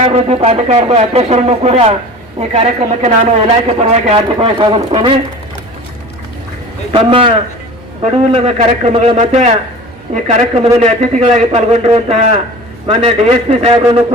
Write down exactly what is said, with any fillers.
ಅಭಿವೃದ್ಧಿ ಪ್ರಾಧಿಕಾರದ ಅಧ್ಯಕ್ಷರನ್ನು ಕೂಡ ಈ ಕಾರ್ಯಕ್ರಮಕ್ಕೆ ನಾನು ಇಲಾಖೆ ಪರವಾಗಿ ಹಾರ್ದಿಕವಾಗಿ ಸ್ವಾಗತಿಸುತ್ತೇನೆ. ತಮ್ಮ ಗಡುವಿಲ್ಲದ ಕಾರ್ಯಕ್ರಮಗಳ ಮಧ್ಯೆ ಈ ಕಾರ್ಯಕ್ರಮದಲ್ಲಿ ಅತಿಥಿಗಳಾಗಿ ಪಾಲ್ಗೊಂಡಿರುವಂತಹ ಮಾನ್ಯ ಡಿ ಎಸ್ ಪಿ ಸಾಹೇಬರನ್ನು